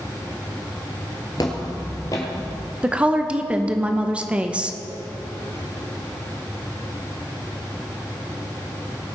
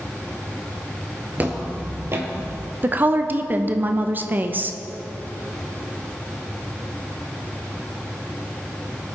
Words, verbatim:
The color deepened in my mother's face.